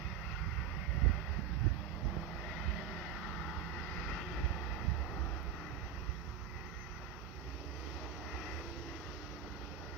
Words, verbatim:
(no speech)